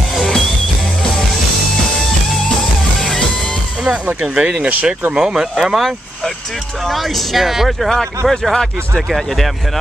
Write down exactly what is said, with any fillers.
I'm not like invading a shaker moment, am I? Uh, dude, uh, nice. Yeah, where's your hockey? Where's your hockey stick at, you damn canal?